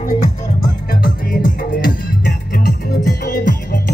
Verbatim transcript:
(no speech)